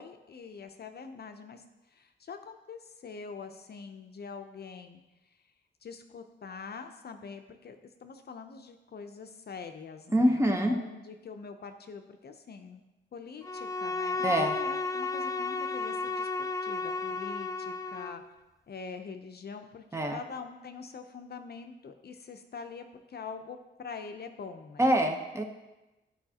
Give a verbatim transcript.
e essa é a verdade, mas já aconteceu assim de alguém te escutar, saber, porque estamos falando de coisas sérias, né? Uhum. De que o meu partido, porque assim, política, né? É uma coisa que não deveria ser discutida, política, é, religião, porque É. cada um tem o seu fundamento e se está ali é porque algo para ele é bom, né? É.